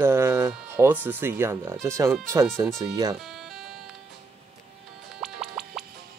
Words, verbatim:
呃，猴子是一样的，就像串绳子一样。